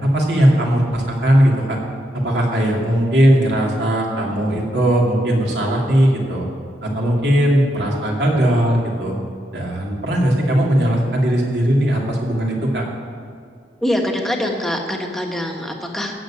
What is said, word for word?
Apa sih yang kamu rasakan gitu, Kak? Apakah kayak mungkin ngerasa kamu itu mungkin bersalah nih gitu, atau mungkin merasa gagal gitu? Dan pernah nggak sih kamu menyalahkan diri sendiri nih atas hubungan itu, Kak? Iya, kadang-kadang, Kak, kadang-kadang. Apakah